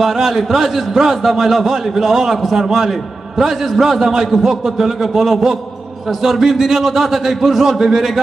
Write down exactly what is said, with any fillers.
Barali, trageți brazda mai la vale, pe la oala cu sarmale. Trageți brazda mai cu foc tot pe lângă poloboc. Să sorbim din el odată că-i pârjol pe berega.